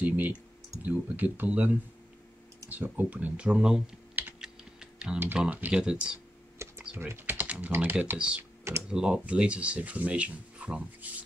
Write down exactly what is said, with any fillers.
see me do a git pull then. So open in terminal, and I'm gonna get it. Sorry, I'm gonna get this uh, the, lot, the latest information from